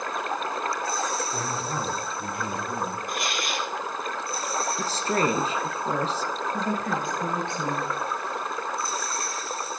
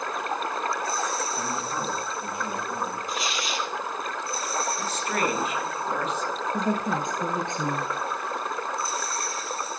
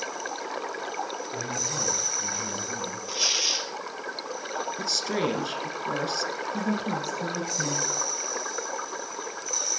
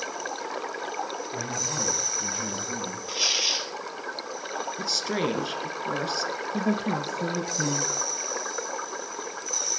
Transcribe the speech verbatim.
It's strange, of course, but I can't stay at home.